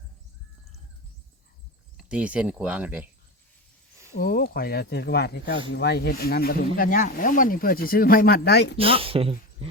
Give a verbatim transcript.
ตีเส้นขวางกันเลยโอ้ข่อยแล้วเจอกว่าที่เจ้าสิไว้เฮ็ดอันนั้นบ่ถูกมันก็ยากแล้ววันนี้เพื่อสิซื้อไม้มัดได้เนาะ